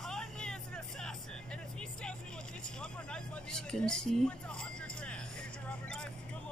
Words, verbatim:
Anya is an assassin, and if he stabs me with this rubber knife by the end of the day, he wins a hundred grand. Here's your rubber knife. Good luck.